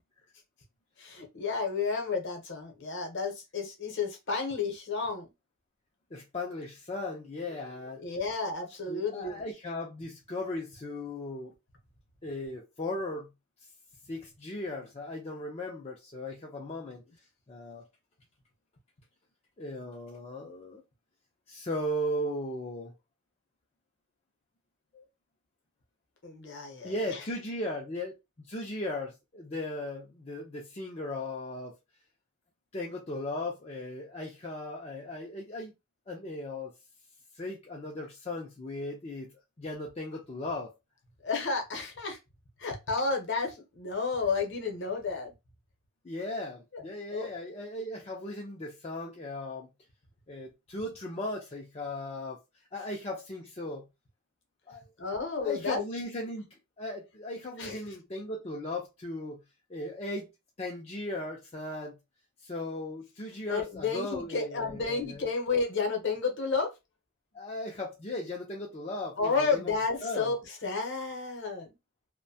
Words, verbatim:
Yeah, I remember that song. Yeah, that's it's it's a Spanglish song. Spanish song, yeah. Yeah, absolutely. I have discovered to uh, four or six years. I don't remember, so I have a moment. Uh, uh, so Yeah, yeah, yeah, yeah. two years. Yeah, two years. The the the singer of Tengo to Love. Uh, I have I I I, I and, uh, say another songs with it. Ya no tengo to love. Oh, that's no, I didn't know that. Yeah, yeah, yeah. yeah. Oh, I, I, I have listened the song um, uh, two three months. I have I, I have seen so. I oh, have that's listening. Uh, I have listening Tango to Love to uh, eight ten years, and so two years and then he ago came, and then he uh, came with "Ya no tengo tu love." I have yeah, ya no tengo to love is the Oh, name of the that's song. so sad.